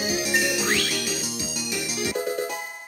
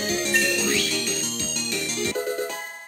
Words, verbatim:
(no speech)